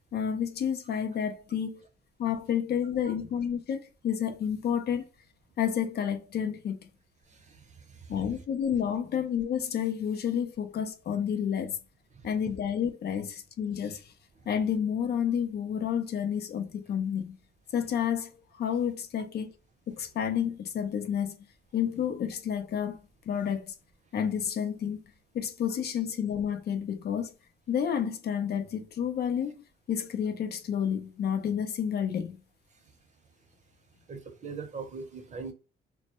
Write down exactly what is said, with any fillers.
uh, which is why that the uh, filtering the information is uh, important as a collected hit. And for the long-term investor, usually focus on the less and the daily price changes and the more on the overall journeys of the company, such as how it's like a expanding its a business, improve its like a products and the strengthening its positions in the market because they understand that the true value is created slowly, not in a single day. It's a pleasure talking with you. Thank